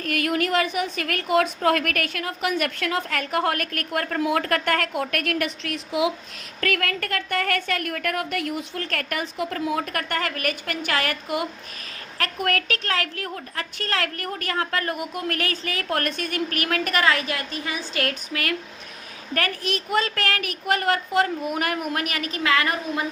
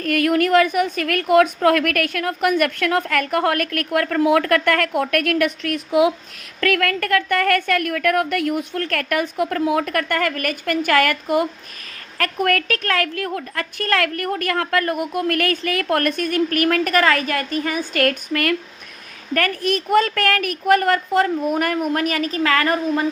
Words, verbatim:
Universal civil codes प्रोहिबिटेशन of consumption of alcoholic liquor promote करता है cottage industries को, prevent करता है सेल्यूटर ऑफ द यूजफुल कैटल्स को, प्रमोट करता है विलेज पंचायत को। एक्वेटिक लाइवलीहुड, अच्छी लाइवलीहुड यहाँ पर लोगों को मिले, इसलिए ये पॉलिसीज़ इम्प्लीमेंट कराई जाती हैं स्टेट्स में। Than equal pay and equal work for woman and woman, यानी कि मैन और वुमन